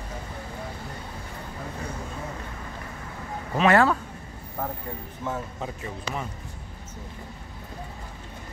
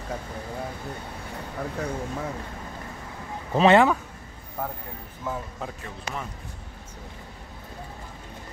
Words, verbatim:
Parque Guzmán. ¿Cómo se llama? Parque Guzmán. Parque Guzmán.